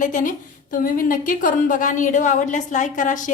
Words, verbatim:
त्याने तुम्ही मी नक्की करून बघा आणि व्हिडिओ आवडल्यास लाईक करा, शेअर